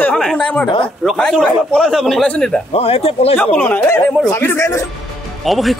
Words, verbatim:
অৱশেষত